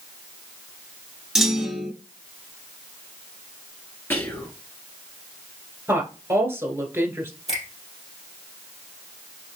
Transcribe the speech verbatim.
Also looked interesting.